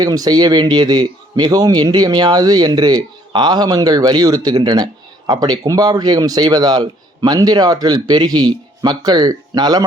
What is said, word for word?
அபிஷேகம் செய்ய வேண்டியது மிகவும் இன்றியமையாது என்று ஆகமங்கள் வலியுறுத்துகின்றன. அப்படி கும்பாபிஷேகம் செய்வதால் மந்திர ஆற்றல் பெருகி மக்கள் நலம்